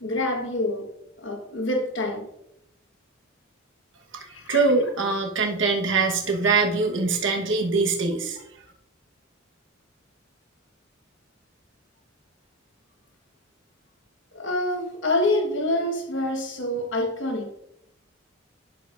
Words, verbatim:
grab you uh, with time. True, uh, content has to grab you instantly these days. Uh, earlier villains were so iconic.